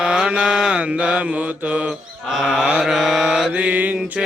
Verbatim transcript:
ఆనందముతో ఆరాధించే